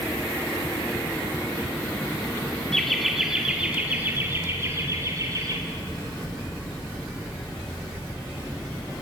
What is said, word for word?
(no speech)